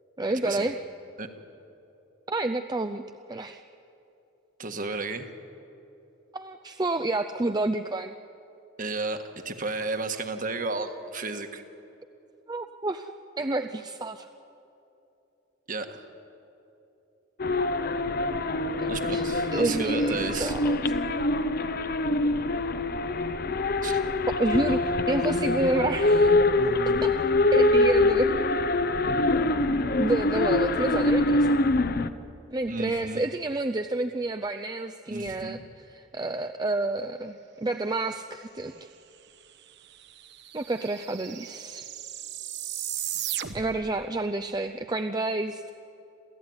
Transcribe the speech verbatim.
Peraí, Estás a, peraí. é, Ah, ainda está o vídeo. Peraí. estás a ver aqui? Ah, fogo. Ya, com o Doggy Coin. E, eh, e tipo, é, é basicamente é igual, o físico. Uh, é bem engraçado. Yeah. Mas pronto, basicamente é isso. Pá, juro, eu não consigo lembrar. Da da wallet, mas olha, não interessa. Não interessa. Eu tinha muitas, também tinha Binance, tinha uh, uh, Betamask. Nunca atarefada disso. Agora já, já me deixei. A Coinbase.